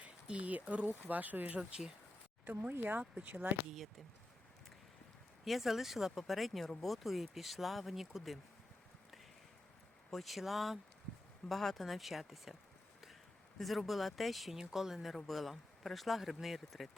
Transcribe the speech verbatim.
і рух вашої жовчі. Тому я почала діяти. Я залишила попередню роботу і пішла в нікуди. Почала багато навчатися. Зробила те, що ніколи не робила. Пройшла грибний ретрит.